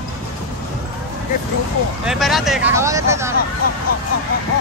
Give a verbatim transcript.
¡Qué truco! Espérate, que acaba de empezar.